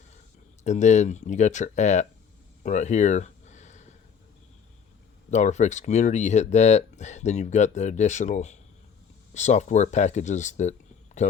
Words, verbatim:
And then you got your at right here, Dollar Fix Community. You hit that. Then you've got the additional software packages that come